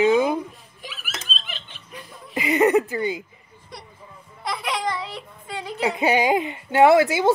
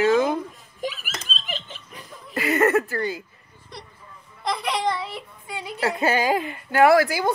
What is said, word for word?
Two. Three. Okay. No, it's able